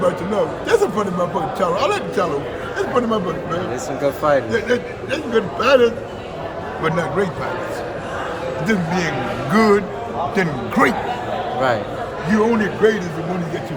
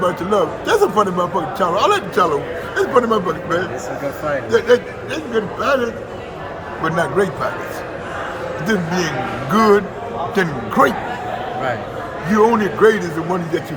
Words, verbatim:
Much love. That's a funny motherfucker, Charlo. I like Charlo. That's a funny motherfucker, man. They're some good fighters. They, they, they're good fighters, but not great fighters. Just being good, then great. Right. You only great is the one that you